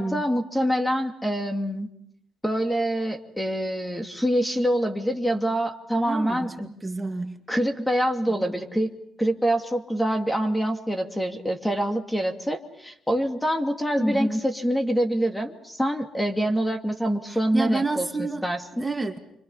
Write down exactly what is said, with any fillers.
Hatta muhtemelen, emm, böyle, eee, su yeşili olabilir ya da A! tamamen Çok güzel. kırık beyaz da olabilir. Kırık kırık beyaz çok güzel bir ambiyans yaratır, eee, ferahlık yaratır. O yüzden bu tarz Hı bir renk hı. seçimine gidebilirim. Sen, eee, genel olarak mesela mutfağın ne Ya, ben renk olsun aslında istersin? Evet.